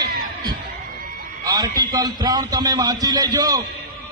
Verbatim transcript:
Article ત્રણ તમે વાંચી લેજો।